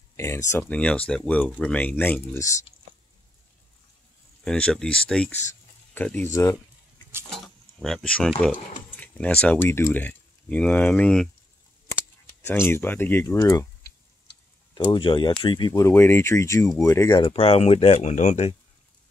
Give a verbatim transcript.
and something else that will remain nameless. Finish up these steaks, cut these up, wrap the shrimp up, and that's how we do that. You know what I mean? I'm telling you, it's about to get grilled. Told y'all, y'all treat people the way they treat you, boy. They got a problem with that one, don't they?